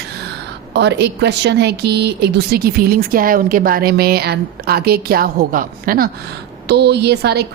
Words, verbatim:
और एक क्वेश्चन है कि एक दूसरे की फीलिंग्स क्या है उनके बारे में एंड आगे क्या होगा, है ना। तो ये सारे